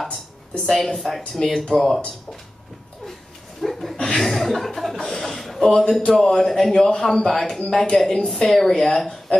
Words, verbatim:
the same effect to me as brought. Or the dawn and your handbag mega inferior of